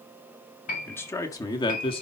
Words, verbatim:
It strikes me that this